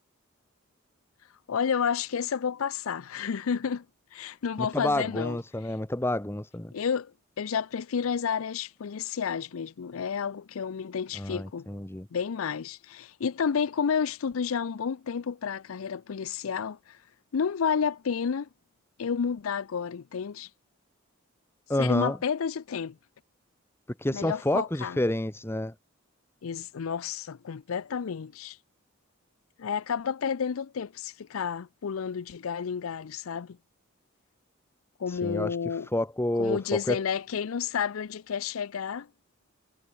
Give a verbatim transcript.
Olha, eu acho que esse eu vou passar. Não vou Muita fazer, não. bagunça, né? Muita bagunça, né? Eu, eu já prefiro as áreas policiais mesmo. É algo que eu me Ah, identifico entendi. bem mais. E também, como eu estudo já há um bom tempo para a carreira policial, não vale a pena eu mudar agora, entende? Seria uma Aham. perda de tempo. Porque são Melhor focos focar. diferentes, né? Ex- Nossa, completamente. Aí acaba perdendo o tempo se ficar pulando de galho em galho, sabe? Sim, eu acho que Como, foco, como foco é. dizem, né? Quem não sabe onde quer chegar.